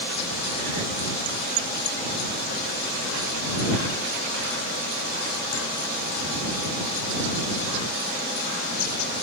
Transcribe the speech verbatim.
(no speech)